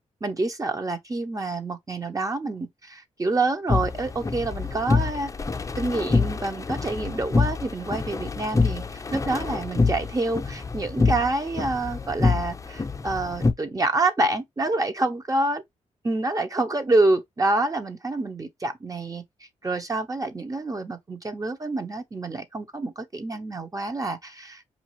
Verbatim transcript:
Mình chỉ sợ là khi mà một ngày nào đó mình, kiểu, lớn rồi, ê, ô kê là mình có, a, kinh nghiệm và mình có trải nghiệm đủ á, thì mình quay về Việt Nam thì lúc đó là mình chạy theo những cái, ơ, gọi là, ờ, tụi nhỏ á bạn, nó lại không có ừm, nó lại không có được. Đó là mình thấy là mình bị chậm nè, rồi so với lại những cái người mà cùng trang lứa với mình á, thì mình lại không có một cái kỹ năng nào quá là